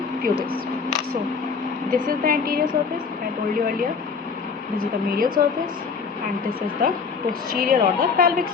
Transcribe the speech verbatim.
few this. So this is the anterior surface, I told you earlier. This is the medial surface, and this is the posterior or the pelvic